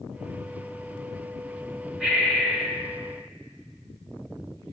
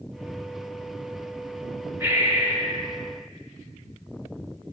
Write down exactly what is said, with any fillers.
(no speech)